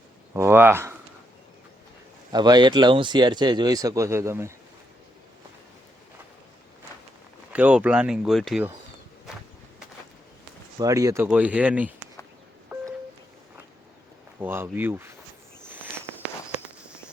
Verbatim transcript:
વાહ, આ ભાઈ એટલા હોશિયાર છે, જોઈ શકો છો તમે. કેવો પ્લાનિંગ ગોઠ્યો. વાડીએ તો કોઈ હે નહીં. વાહ વ્યૂ.